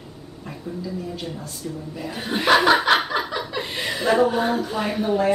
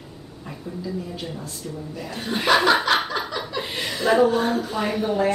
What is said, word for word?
I couldn't imagine us doing that, let alone climb the ladder.